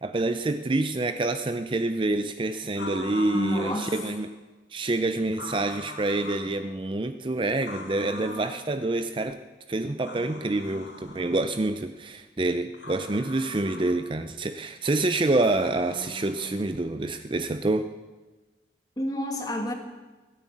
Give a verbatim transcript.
Apesar de ser triste, né? Aquela cena em que ele vê eles crescendo ali, aí chega, Nossa. chega as mensagens pra ele ali, é muito, é, é devastador. Esse cara fez um papel incrível também. Eu gosto muito dele, gosto muito dos filmes dele, cara. Você, você chegou a, a assistir outros filmes do, desse, desse ator? Nossa, agora.